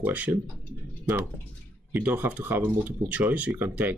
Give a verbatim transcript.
question. Now, you don't have to have a multiple choice. You can take